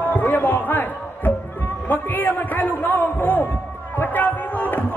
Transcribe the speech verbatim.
กูจะบอกให้เมื่อกี้มันแค่ลูกน้องของกูพระเจ้าฝีมือ